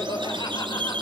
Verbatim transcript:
(no speech)